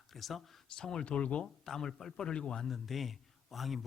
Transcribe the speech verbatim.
그래서 성을 돌고 땀을 뻘뻘 흘리고 왔는데 왕이